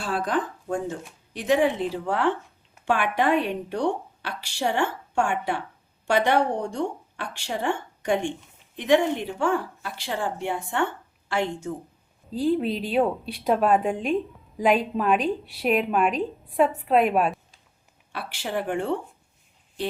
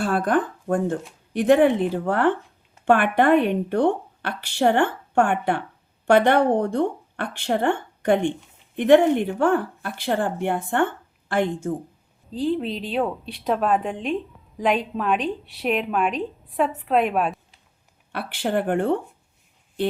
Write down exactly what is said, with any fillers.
ಭಾಗ ಒಂದು. ಇದರಲ್ಲಿರುವ ಪಾಠ ಎಂಟು ಅಕ್ಷರ ಪಾಠ. ಪದ ಓದು ಅಕ್ಷರ ಕಲಿ. ಇದರಲ್ಲಿರುವ ಅಕ್ಷರಾಭ್ಯಾಸ ಐದು. ಈ ವಿಡಿಯೋ ಇಷ್ಟವಾದಲ್ಲಿ ಲೈಕ್ ಮಾಡಿ, ಶೇರ್ ಮಾಡಿ, ಸಬ್ಸ್ಕ್ರೈಬ್ ಆಗಿ. ಅಕ್ಷರಗಳು